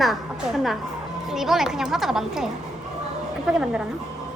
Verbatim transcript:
나 오케이 간다. 근데 이번에 그냥 화자가 많대. 급하게 만들었나?